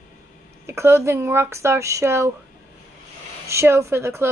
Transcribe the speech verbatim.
The Clothing Rockstar show. Show for the clothing.